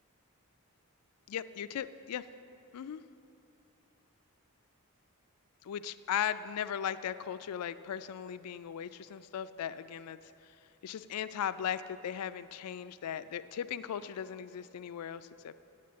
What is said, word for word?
Yep, your tip. Yeah. Mhm. Which I never liked that culture, like personally being a waitress and stuff. That again, that's it's just anti-black that they haven't changed that. Their tipping culture doesn't exist anywhere else except